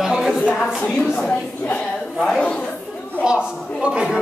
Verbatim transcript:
Because that's music, right? Awesome. Okay, good.